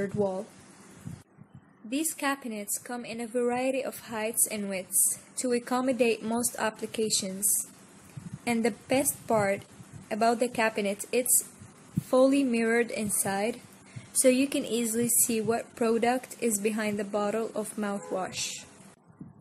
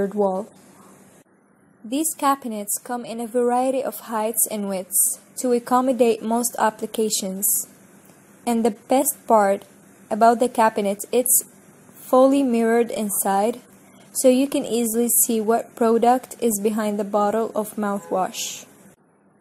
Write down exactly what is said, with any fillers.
wall. These cabinets come in a variety of heights and widths to accommodate most applications. And the best part about the cabinet, it's fully mirrored inside, so you can easily see what product is behind the bottle of mouthwash.